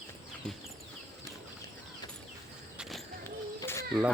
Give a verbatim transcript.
எல்லாம்